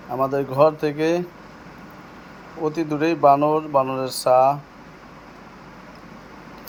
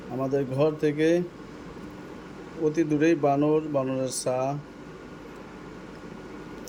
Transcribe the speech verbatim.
আমাদের ঘর থেকে অতি দূরেই বানর, বানরের ছা।